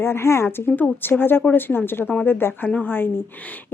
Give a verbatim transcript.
আর হ্যাঁ, আজকে কিন্তু উচ্ছে ভাজা করেছিলাম, যেটা তোমাদের দেখানো হয়নি।